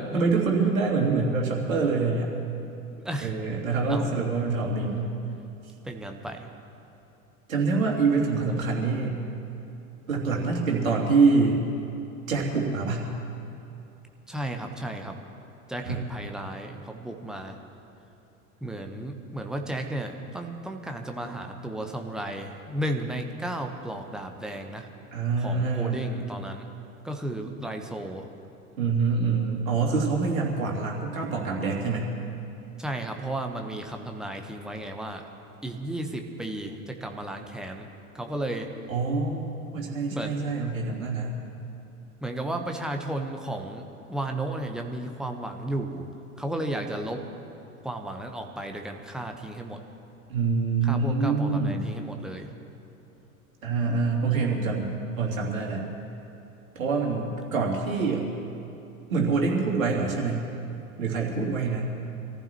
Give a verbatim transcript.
ทำไมทุกคนได้เหมือนเหมือนแบบช็อปเปอร์เลยอย่างเงี้ยเออนะครับว่าสรุปว่ามันเผาลิงเป็นงานไปจำได้ว่าอีเวนต์สำคัญสำคัญนี่หลักๆน่าจะเป็นตอนที่แจ็คบุกมาป่ะใช่ครับใช่ครับแจ็คแห่งภัยร้ายเขาบุกมาเหมือนเหมือนว่าแจ็คเนี่ยต้องต้องการจะมาหาตัวซามูไรหนึ่งในเก้าปลอกดาบแดงนะของโอเด้งตอนนั้นก็คือไรโซอืมอืมอ๋อคือเขาพยายามกวาดล้างพวกเก้าปลอกดาบแดงใช่ไหมใช่ครับเพราะว่ามันมีคำทำนายทิ้งไว้ไงว่าอีกยี่สิบปีจะกลับมาล้างแค้นเขาก็เลยอ๋อใช่ใช่ใช่โอเคจำได้นะเหมือนกับว่าประชาชนของวาโนะเนี่ยยังมีความหวังอยู่เขาก็เลยอยากจะลบความหวังนั้นออกไปโดยการฆ่าทิ้งให้หมดฆ่าพวกเก้าปลอกดาบแดงทิ้งให้หมดเลยอ่าโอเคผมจำผมจำได้แล้วเพราะว่ามันก่อนที่เหมือนโอเด้งพูดไว้เหรอใช่ไหมหรือใครพูดไว้นะ